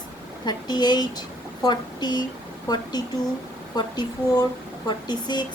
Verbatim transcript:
thirty-eight, forty, forty-two, forty-four, forty-six,